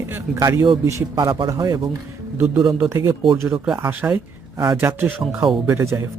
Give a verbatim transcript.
গাড়িও বেশি পারাপার হয় এবং দূর দূরান্ত থেকে পর্যটকরা আসায় যাত্রীর সংখ্যাও বেড়ে যায়।